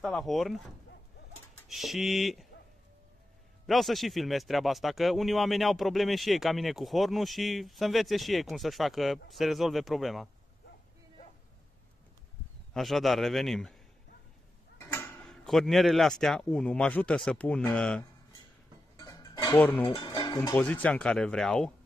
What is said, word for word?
la horn și vreau să și filmez treaba asta, că unii oameni au probleme și ei ca mine cu hornul și să învețe și ei cum să-și facă, să rezolve problema. Așadar, revenim. Cornierele astea, unu, mă ajută să pun uh, hornul în poziția în care vreau,